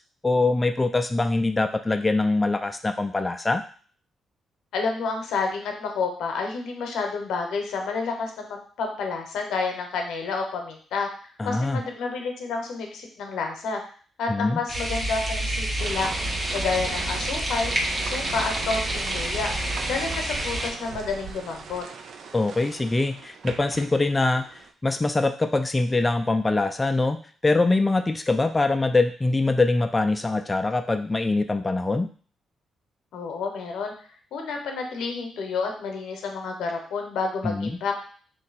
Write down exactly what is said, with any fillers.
O may prutas bang hindi dapat lagyan ng malakas na pampalasa? Alam mo, ang saging at makopa ay hindi masyadong bagay sa malalakas na pam- pampalasa gaya ng kanela o paminta kasi Ah, mad- mabilis silang sumipsip ng lasa. At ang hmm. mas maganda kung simple lang, kagaya ng asukal, suka at kaunting luya, lalo na sa prutas na madaling lumambot. Okey, sige. Napansin ko rin na mas masarap kapag simple lang ang pampalasa 'no? Pero may mga tips ka ba para madal hindi madaling mapanis ang atsara kapag mainit ang panahon? Oo, meron. Una, panatilihing tuyo at malinis ang mga garapon bago Mm. mag-imbak.